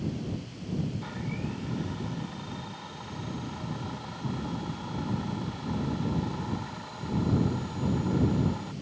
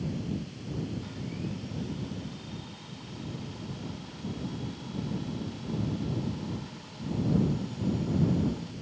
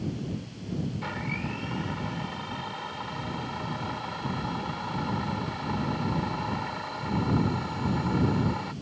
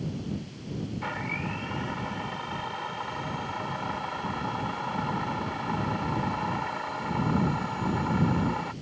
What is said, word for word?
(no speech)